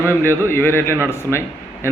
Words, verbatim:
ఏం లేదు, ఇవే రేట్లే నడుస్తున్నాయి.